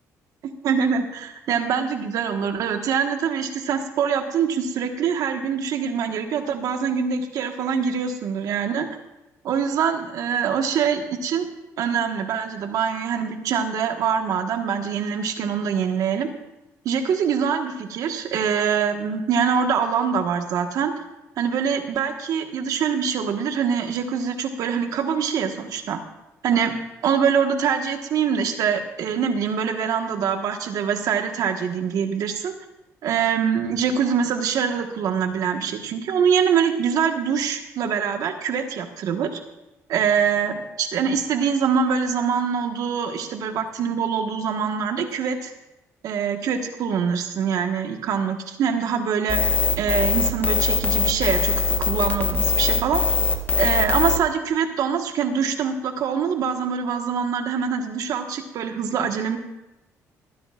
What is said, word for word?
Yani bence güzel olur. Evet. Yani tabii işte sen spor yaptığın için sürekli her gün duşa girmen gerekiyor. Hatta bazen günde iki kere falan giriyorsundur yani. O yüzden e, o şey için önemli. Bence de banyoyu hani bütçende var madem bence yenilemişken onu da yenileyelim. Jacuzzi güzel bir fikir. E, yani orada alan da var zaten. Hani böyle belki ya da şöyle bir şey olabilir. Hani jacuzzi çok böyle hani kaba bir şey ya sonuçta. Hani onu böyle orada tercih etmeyeyim de işte e, ne bileyim böyle verandada, bahçede vesaire tercih edeyim diyebilirsin. E, Jacuzzi mesela dışarıda da kullanılabilen bir şey çünkü. Onun yerine böyle güzel bir duşla beraber küvet yaptırılır. E, işte hani istediğin zaman böyle zamanın olduğu, işte böyle vaktinin bol olduğu zamanlarda küvet e, küveti kullanırsın yani yıkanmak için. Hem daha böyle e, insanın böyle çekici bir şey, çok da kullanmadığımız bir şey falan. Ee, ama sadece küvet de olmaz çünkü hani duşta mutlaka olmalı. Bazen böyle bazı zamanlarda hemen hadi duş al çık böyle hızlı acele